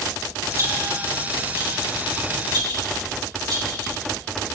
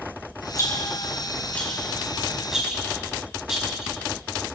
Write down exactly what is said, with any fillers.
(no speech)